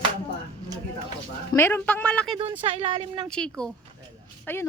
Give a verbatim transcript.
Meron pang malaki dun sa ilalim ng Chico. Ayun.